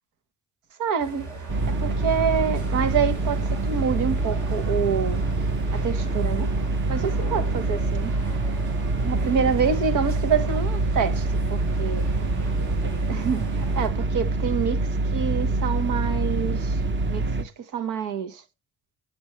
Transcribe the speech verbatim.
Serve. É porque. Mas aí pode ser que mude um pouco o... a textura, né? Mas você pode fazer assim. Na primeira vez, digamos que vai ser um teste, porque. É, porque tem mix que são mais. Mixes que são mais